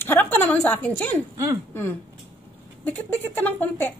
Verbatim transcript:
Harap ka naman sa akin, Chin. Mm. Mm. Dikit-dikit ka ng konti.